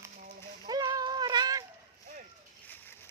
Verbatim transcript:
Hello Ra.